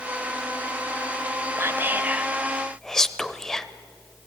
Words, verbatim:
manera estudia.